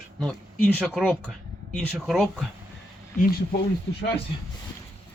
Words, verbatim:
Ну, інша коробка, інша коробка, інше повністю шасі.